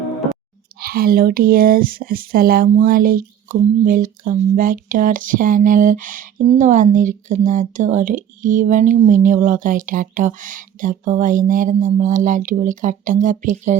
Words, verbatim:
Hello dears, അസ്സലാമു അലൈക്കും. Welcome back to our channel. ഇന്ന് വന്നിരിക്കുന്നത് ഒരു ഈവനിങ് മിനി വ്ളോഗായിട്ടാണ് കേട്ടോ. ഇതപ്പോൾ വൈകുന്നേരം നമ്മൾ നല്ല അടിപൊളി കട്ടൻ കാപ്പിയൊക്കെ